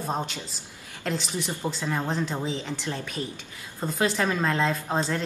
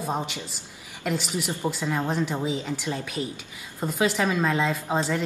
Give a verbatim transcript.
vouchers at exclusive books, and I wasn't aware until I paid. For the first time in my life, I was at